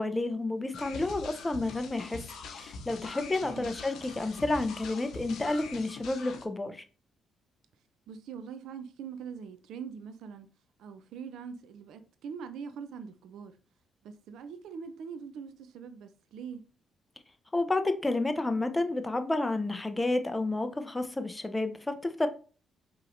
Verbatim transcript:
حواليهم وبيستعملوها أصلًا من غير ما يحسوا. لو تحبي أنا أقدر أشاركِك أمثلة عن كلمات انتقلت من الشباب للكبار. بُصّي والله فعلًا في كلمة كده زي trendy مثلًا أو freelance اللي بقت كلمة عادية خالص عند الكبار، بس بقى في كلمات تانية بتفضل وسط الشباب بس ليه؟ هو بعض الكلمات عامةً بتعبّر عن حاجات أو مواقف خاصة بالشباب، فبتفضل